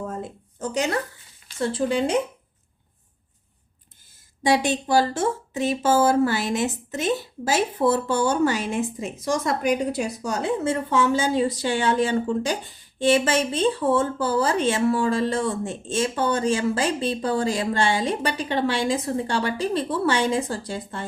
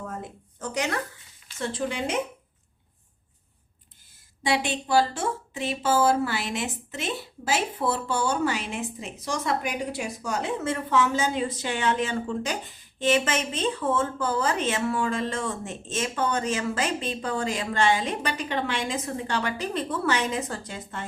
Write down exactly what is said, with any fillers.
ఓకేనా. సో చూడండి, that equal to three power minus three by four power minus three. So సపరేట్గా చేసుకోవాలి. మీరు ఫార్ములాని యూస్ చేయాలి అనుకుంటే ఏ బై బి హోల్ పవర్ ఎం మోడల్లో ఉంది. ఏ power M by B power ఎం రాయాలి. బట్ ఇక్కడ మైనస్ ఉంది కాబట్టి మీకు మైనస్ వచ్చేస్తాయి.